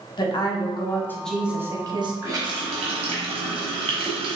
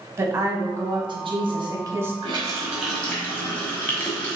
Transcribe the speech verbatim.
But I will go up to Jesus and kiss